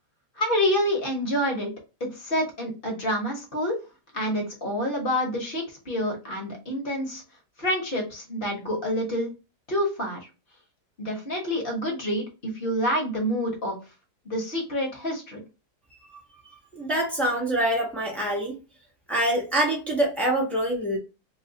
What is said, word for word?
I really enjoyed it. It's set in a drama school and it's all about the Shakespeare and the intense friendships that go a little too far. Definitely a good read if you like the mood of the secret history. That sounds right up my alley. I'll add it to the ever growing list.